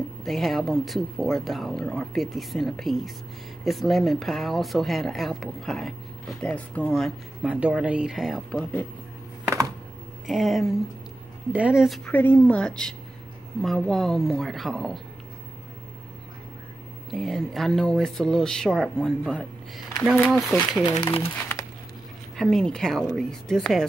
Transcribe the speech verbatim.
They have them two for a dollar or fifty cents a piece. It's lemon pie. I also had an apple pie, but that's gone. My daughter ate half of it. And that is pretty much my Walmart haul. And I know it's a little short one, but now I'll also tell you how many calories. This has